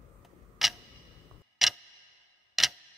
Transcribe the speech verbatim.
(no speech)